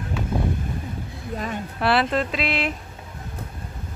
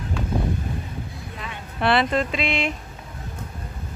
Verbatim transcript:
Yan. One, two, three.